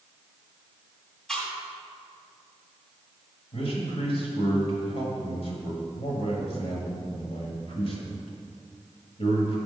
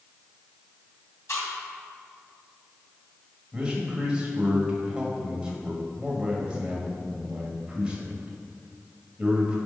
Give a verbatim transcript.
Mission priests were to help those who were more by example than by preaching. They were to